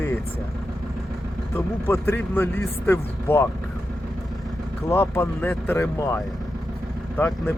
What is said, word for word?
Тому потрібно лізти в бак. Клапан не тримає. Так не